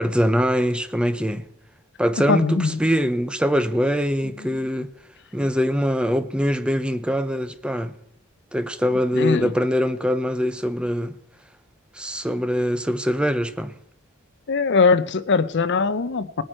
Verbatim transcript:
artesanais, como é que é? Pá, disseram-me Epá, que tu percebi, gostavas bem e que tinhas aí uma opiniões bem vincadas, pá, até gostava de, de é, aprender um bocado mais aí sobre, sobre, sobre cervejas, pá. é arte- artesanal, opá,